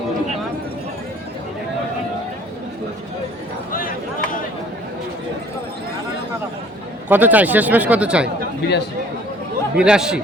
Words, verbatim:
কত চাই শেষমেশ কত চাই? বিরাশি। বিরাশি